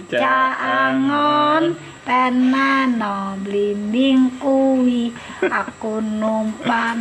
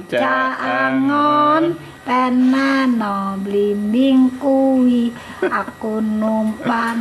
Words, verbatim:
Caangon tenan no blimbing kuwi aku numpan